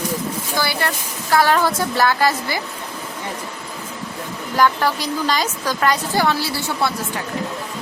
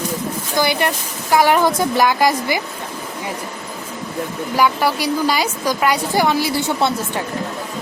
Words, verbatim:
তো এটা কালার হচ্ছে ব্ল্যাক আসবে, ব্ল্যাকটাও কিন্তু নাইস। তো প্রাইস হচ্ছে অনলি দুশো পঞ্চাশ টাকা।